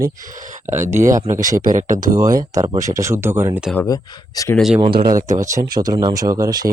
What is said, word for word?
দিয়ে আপনাকে সেই পেরেকটা ধুয়ে তারপর সেটা শুদ্ধ করে নিতে হবে। স্ক্রিনে যে মন্ত্রটা দেখতে পাচ্ছেন শত্রুর নাম সহকারে সেই